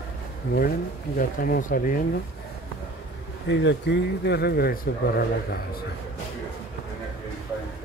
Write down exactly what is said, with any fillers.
Bueno, ya estamos saliendo y de aquí de regreso para la casa.